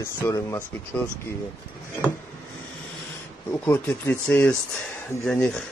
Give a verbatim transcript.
Ссоры в Москвичевске. У кого теплица есть, для них